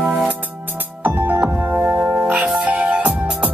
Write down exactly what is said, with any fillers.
(no speech)